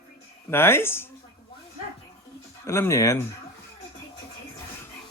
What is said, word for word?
Nice? Alam niya yan.